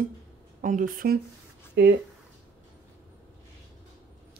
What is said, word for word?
en dessous et